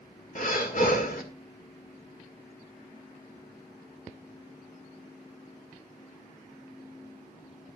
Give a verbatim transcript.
(no speech)